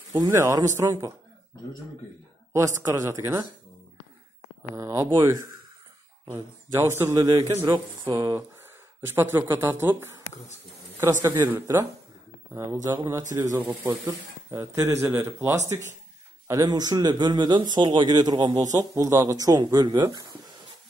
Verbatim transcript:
Бұл не, Армстронг па? Пластик қаражат екен, а? Обой жауыштырылы екен, бірақ шпатлевка тартылып, краска беріліп тұр, а? Бұл жағы мұна телевизор қойып қойып тұр. Терезелері пластик. Әлем үшілі бөлмеден солға келе тұрған болсақ, бұл дағы чоң бөлме.